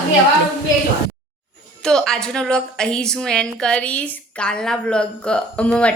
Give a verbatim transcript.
તો આજનો વ્લોગ અહીં જ હું એન્ડ કરીશ. કાલના વ્લોગ અમે